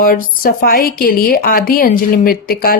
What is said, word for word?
और सफाई के लिए आधी अंजलि मृतिका